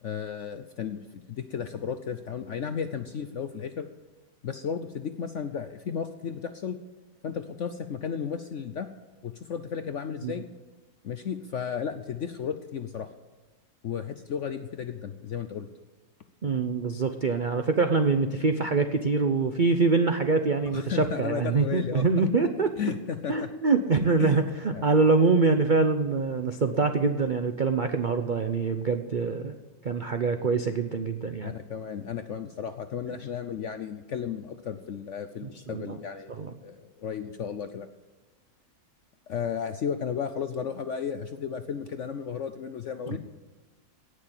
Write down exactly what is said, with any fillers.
آه، في تن- بتديك كده خبرات كده في التعامل. اي نعم هي تمثيل في الاول وفي الاخر، بس برضه بتديك مثلا ده في مواقف كتير بتحصل، فانت بتحط نفسك مكان الممثل ده وتشوف رد فعلك هيبقى عامل ازاي. ماشي، فلا بتديك خبرات كتير بصراحه، وحته اللغه دي مفيده جدا زي ما انت قلت. امم بالظبط. يعني على فكرة احنا متفقين في حاجات كتير، وفي في بينا حاجات يعني متشابكة انا خدت يعني. بالي اه. يعني على العموم يعني فعلا انا استمتعت جدا يعني بالكلام معاك النهارده، يعني بجد كان حاجة كويسة جدا جدا انا يعني. كمان انا كمان بصراحه اتمنى ان احنا نعمل يعني نتكلم اكتر في ال- في ان شاء الله المستقبل ان يعني شاء الله. آه، قريب ان شاء الله كده. آه، هسيبك انا بقى خلاص، بروح بقى ايه اشوف لي بقى فيلم كده انمي مهاراتي منه زي ما قلت.